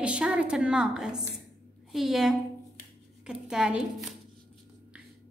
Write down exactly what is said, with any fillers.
إشارة الناقص هي كالتالي: